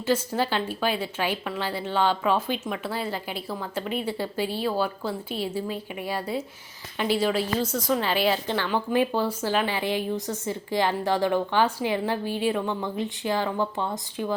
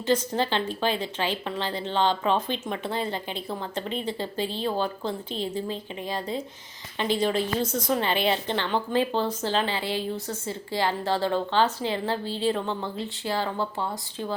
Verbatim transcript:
Interest இருந்தால் கண்டிப்பாக இதை ட்ரை பண்ணலாம். இது லா ப்ராஃபிட் மட்டும்தான் இதில் கிடைக்கும், மற்றபடி இதுக்கு பெரிய ஒர்க் வந்துட்டு எதுவுமே கிடையாது. அண்ட் இதோட யூஸஸும் நிறையா இருக்குது, நமக்குமே பர்சனலாக நிறைய யூஸஸ் இருக்குது. அந்த அதோட காஸ்ட் இருந்தால் வீடியோ ரொம்ப மகிழ்ச்சியாக ரொம்ப பாசிட்டிவாக